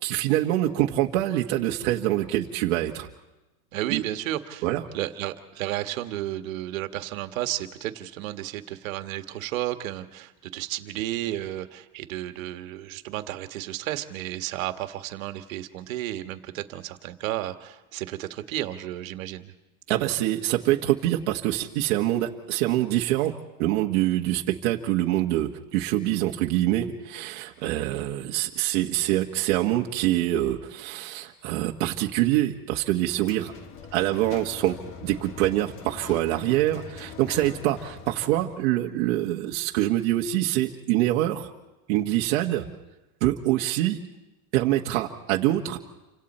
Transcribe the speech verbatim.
qui finalement ne comprend pas l'état de stress dans lequel tu vas être. Eh oui, bien sûr. Voilà. La la la réaction de de de la personne en face, c'est peut-être justement d'essayer de te faire un électrochoc, heu, de te stimuler, heu et de de justement t'arrêter ce stress, mais ça a pas forcément l'effet escompté et même peut-être dans certains cas, heu, c'est peut-être pire, je j'imagine. Ah bah, c'est ça peut être pire parce qu'aussi c'est un monde c'est un monde différent. Le monde du du spectacle ou le monde de du «showbiz» entre guillemets, heu, c'est c'est c'est un monde qui est, heu heu, particulier parce que les sourires à l'avant sont des coups de poignard parfois à l'arrière, donc ça aide pas. Parfois, le le ce que je me dis aussi, c'est une erreur, une glissade peut aussi permettre à à d'autres